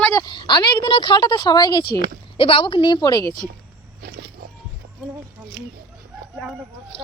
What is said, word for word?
আমি একদিন ওই খালটাতে সবাই গেছি, এই বাবুকে নিয়ে পড়ে গেছি।